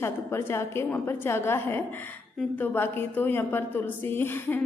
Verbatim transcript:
छत पर जाके वहाँ पर जगह है, तो बाकी तो यहाँ पर तुलसी